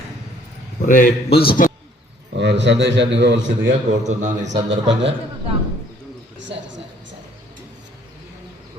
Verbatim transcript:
Municipal సందేశాన్ని ఇవ్వవలసిందిగా కోరుతున్నాను ఈ సందర్భంగా.